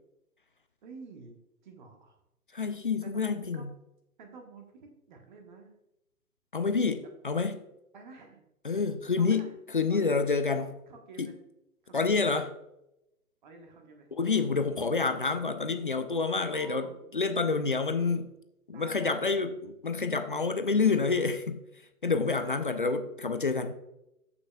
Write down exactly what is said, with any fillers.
เฮ้ยจริงเหรอใช่พี่แฟนตาสู้ไม่ได้จริงซีก็แฟนตาบอลพี่ก็อยากเล่นนะเอาไหมพี่แบบเอาไหมไปไหมเออคืนนี้เอาไหมล่ะคืนนี้เดี๋ยวเราเจอกันเข้าเกมพี่เลยตเข้าเกมเลยอนนี้เหรอตอนนี้เลยเข้าเกมเลยโอ้ยพี่เดี๋ยวผมขอไปอาบน้ำก่อนตอนนี้เหนียวตัวมากเลยเดี๋ยวเล่นตอนเหนียวเหนียวมันมันได้ขยับได้มันขยับเมาส์ได้ไม่ลื่นนะพี่งั้นเดี๋ยวผมไปอาบน้ำก่อนเดี๋ยวเรากลับมาเจอกัน